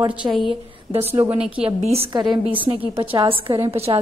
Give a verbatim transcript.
और चाहिए। दस लोगों ने की अब बीस करें, बीस ने की पचास करें, पचास